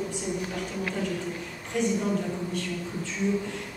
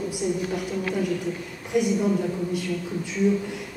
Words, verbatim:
Conseil départemental, j'étais présidente de la commission culture